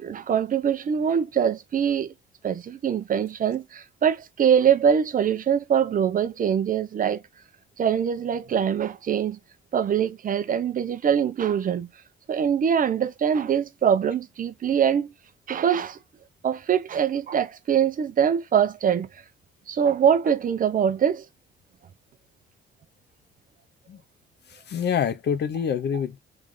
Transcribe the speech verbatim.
Contribution won't just be specific inventions, but scalable solutions for global changes like challenges like climate change, public health, and digital inclusion. So India understands these problems deeply, and because of it, it experiences them firsthand. So, what do you think about this? Yeah, I totally agree with